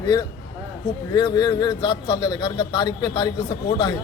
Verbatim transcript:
वेळ खूप वेळ वेळ वेळ जात चाललेला आहे, कारण का तारीख पे तारीख जसं कोर्ट आहे